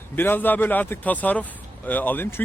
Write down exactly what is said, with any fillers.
Biraz daha böyle artık tasarruf e, alayım. Çünkü